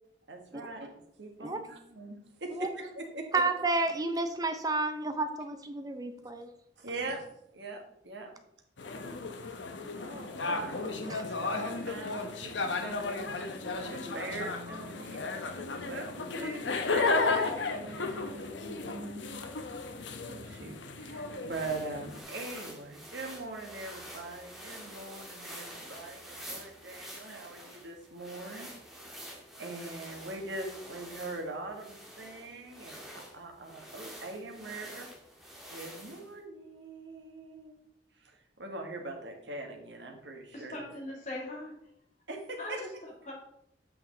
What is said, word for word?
That's right. Just keep on going. Pat Bear, you missed my song. You'll have to listen to the replay. Yep, yep, yep. 자, 보시면서 핸드폰 지갑 안에 넣어버리게 관리도 잘하시겠죠? 매일. But um, anyway, good morning, everybody. Good morning, everybody. What a day. How are you this morning? And we just we heard Autumn sing and uh, uh, A M River. Good morning. We're gonna hear about that cat again. I'm pretty sure. Just talking to say hi.